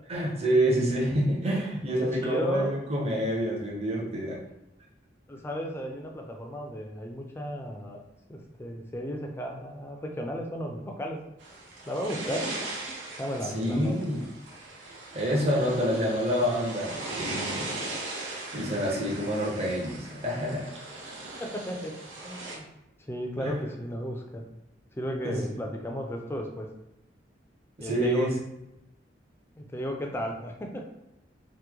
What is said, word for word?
Sí, sí, sí. Y es así Y como medio luego, comedia, es bien divertida. ¿sabes? Hay una plataforma donde hay muchas este, series acá regionales, bueno, locales. La voy a buscar. Dame la, la nota. Sí, eso no te lo llamo la banda. Y, y son así como los reyes. Sí, claro que sí, la voy a buscar. Sirve que Es- platicamos de esto después. Y ahí te digo, Sí, y te digo qué tal.